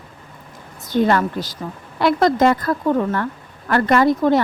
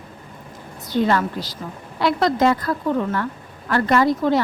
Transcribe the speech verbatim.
শ্রীরামকৃষ্ণ, একবার দেখা করো না, আর গাড়ি করে